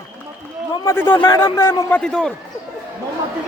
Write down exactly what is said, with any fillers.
मोमबत्ती दौर मैडम ने मोमबत्ती दौर